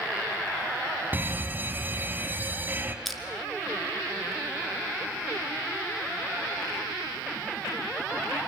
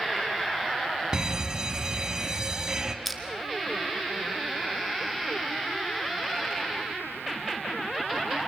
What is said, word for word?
(no speech)